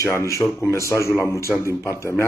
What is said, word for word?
Și Anișor cu mesajul la mulți ani din partea mea.